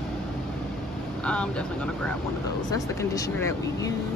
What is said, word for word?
I'm definitely gonna grab one of those. That's the conditioner that we use.